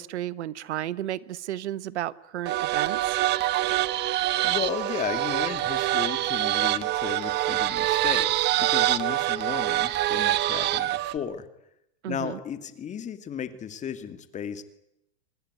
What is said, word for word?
history when trying to make decisions about current events? Well, yeah, you know, history can lead to repeating mistakes because we miss warnings from what's happened before. Now, Hmm. it's easy to make decisions based